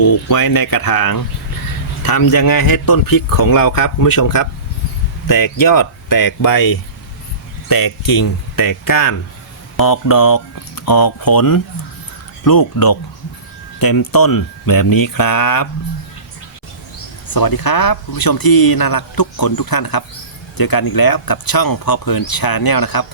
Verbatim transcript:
ปลูกไว้ในกระถางทำยังไงให้ต้นพริกของเราครับคุณผู้ชมครับแตกยอดแตกใบแตกกิ่งแตกก้านออกดอกออกผลลูกดกเต็มต้นแบบนี้ครับสวัสดีครับคุณผู้ชมที่น่ารักทุกคนทุกท่านนะครับเจอกันอีกแล้วกับช่องพอเพลินชาแนลนะครับ